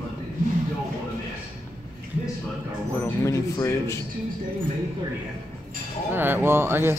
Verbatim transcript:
Little mini fridge. Alright, well, I guess